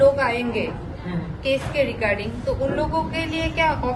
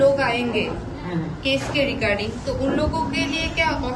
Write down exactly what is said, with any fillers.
लोग आएंगे केस के रिगार्डिंग, तो उन लोगों के लिए क्या